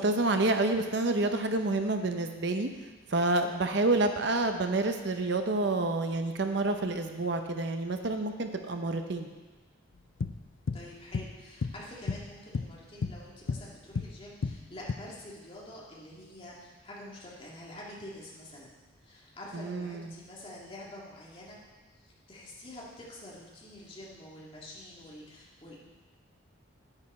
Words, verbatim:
منتظمة عليها أوي، بس أنا الرياضة حاجة مهمة بالنسبة لي، فباحاول أبقى بامارس الرياضة يعني كام مرّة في الأسبوع كده، يعني مثلًا ممكن تبقى مرّتين. طيب حلو. عارفة كمان ممكن المرّتين لو أنتِ مثلًا بتروحي الgym لأ مارسي الرياضة اللي هي حاجة مشتركة، يعني العبي تنس مثلًا. عارفة لو إمم. لعبتِ مثلًا لعبة معيّنة تحسيها بتكسر روتين الgym والماشين وال وال